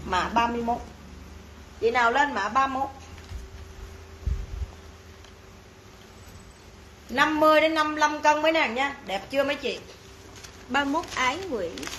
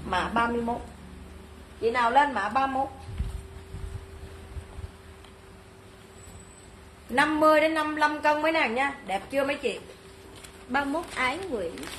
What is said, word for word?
Mã ba mươi mốt. Chị nào lên mã ba mươi mốt. năm mươi đến năm mươi lăm cân mấy nè nha. Đẹp chưa mấy chị? ba mươi mốt Ái Nguyễn.